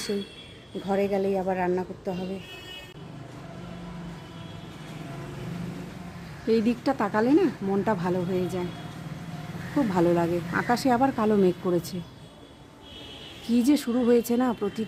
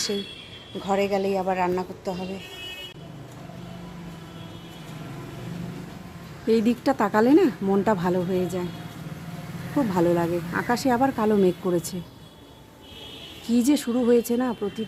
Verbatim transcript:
সেই ঘরে গেলেই আবার রান্না করতে হবে। এই দিকটা তাকালে না মনটা ভালো হয়ে যায়, খুব ভালো লাগে। আকাশে আবার কালো মেঘ করেছে, কী যে শুরু হয়েছে না প্রতি